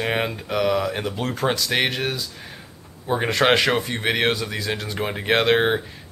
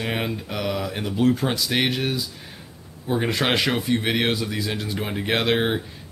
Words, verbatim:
and uh, in the blueprint stages. We're going to try to show a few videos of these engines going together,